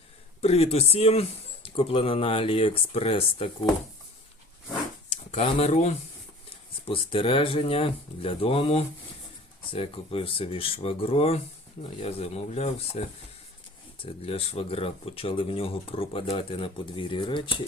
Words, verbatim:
Привіт усім! Куплено на AliExpress таку камеру спостереження для дому. Це я купив собі швагро. Ну, я замовляв все. Це для швагра. Почали в нього пропадати на подвір'ї речі.